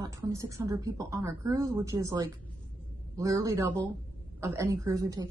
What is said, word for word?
twenty-six hundred people on our cruise, which is like literally double of any cruise we've taken.